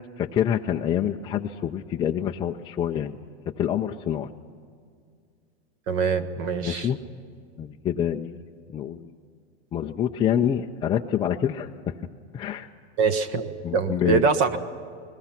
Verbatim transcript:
فاكرها كان ايام الاتحاد السوفيتي، دي قديمه شو- شويه يعني. كانت القمر الصناعي. تمام ماشي. ماشي. بعد كده ايه نقول؟ مظبوط يعني، ارتب على كده. ماشي كم كم هي دي ماشي. اصعب.